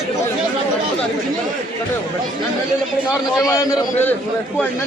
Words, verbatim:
ਮੇਰੇ